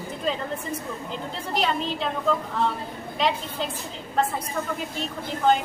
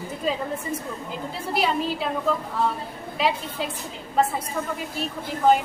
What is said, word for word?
যেটো এডলেসেন্স গ্ৰুপ এটোতে যদি আমি তেওঁলোকক বেড ইফেক্টছ বা স্বাস্থ্যৰ প্ৰতি কি ক্ষতি হয়